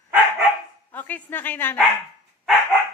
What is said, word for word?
O, kiss na kay nanay.